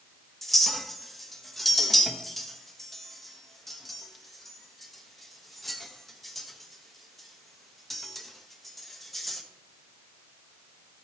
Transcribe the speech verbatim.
(no speech)